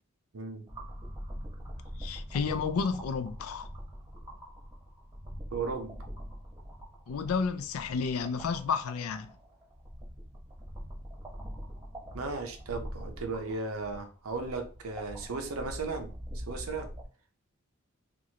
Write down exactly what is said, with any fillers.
مم. هي موجودة في أوروبا، في أوروبا. ودولة مش ساحلية، ما فيهاش بحر يعني. ماشي، طب تبقى هي، هقول لك آه، سويسرا مثلا، سويسرا.